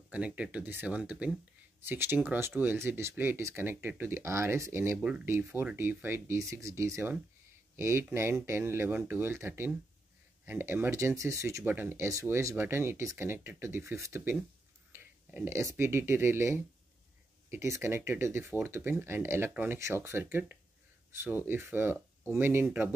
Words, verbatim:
connected to the seventh pin. sixteen cross two L C D display, it is connected to the R S, enabled D four, D five, D six, D seven, eight, nine, ten, eleven, twelve, thirteen, and emergency switch button, S O S button, it is connected to the fifth pin, and S P D T relay, it is connected to the fourth pin, and electronic shock circuit. So if uh, women in trouble